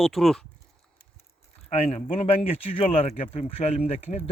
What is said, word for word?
oturur. Aynen. Bunu ben geçici olarak yapıyorum şu elimdekini.